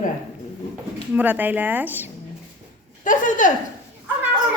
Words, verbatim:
Murat Eyler.